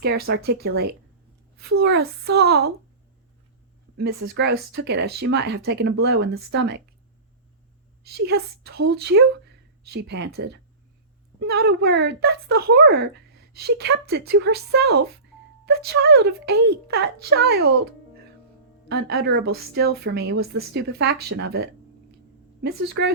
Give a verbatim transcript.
scarce articulate. Flora saw. Missus Grose took it as she might have taken a blow in the stomach. She has told you? She panted. Not a word. That's the horror. She kept it to herself. The child of eight, that child. Unutterable still for me was the stupefaction of it. Missus Grose